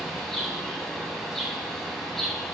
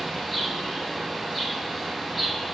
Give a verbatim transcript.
(no speech)